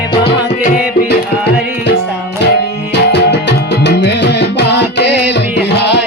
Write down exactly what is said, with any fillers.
बांके बिहारी सावरिया मैं बांके बिहारी